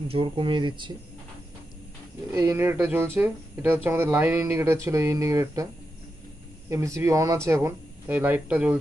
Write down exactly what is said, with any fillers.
জোর কমিয়ে দিচ্ছি। এই ইন্ডিকেটারটা জ্বলছে, এটা হচ্ছে আমাদের লাইন ইন্ডিকেটার ছিল। এই ইন্ডিকেটারটা এমসিবি অন আছে এখন, তাই লাইটটা জ্বলছে।